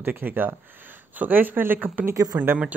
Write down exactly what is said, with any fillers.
दिखेगा। So guys पहले company के फंडामेंटल